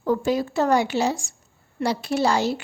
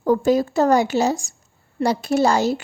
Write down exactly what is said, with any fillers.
उपयुक्त वाटल्यास नक्की लाईक